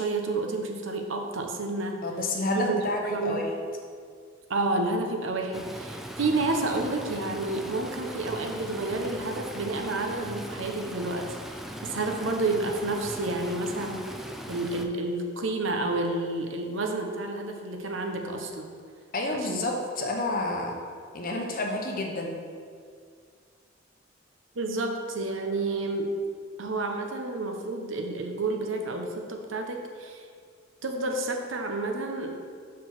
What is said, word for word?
شويه طرق تمشي في طريق ابطا سنه. اه بس الهدف بتاعنا يبقى واحد. اه الهدف يبقى واحد. في ناس اقول لك يعني ممكن في اوقات بتغير لي الهدف، لاني انا عارفه ان في حياتي دلوقتي، بس هدف برضه يبقى في نفسي، يعني مثلا ال- ال- القيمه او ال- الوزن بتاع الهدف اللي كان عندك اصلا. ايوه بالظبط. انا يعني انا متفاهماكي جدا. بالظبط. يعني هو عامة المفروض ال- الجول بتاعك أو الخطة بتاعتك تفضل ثابتة عامة